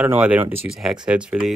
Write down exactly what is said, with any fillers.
I don't know why they don't just use hex heads for these.